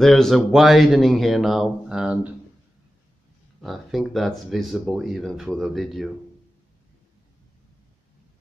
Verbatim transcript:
There's a widening here now, and I think that's visible even for the video.